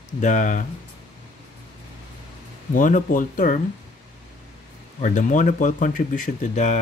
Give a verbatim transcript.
the monopole term or the monopole contribution to the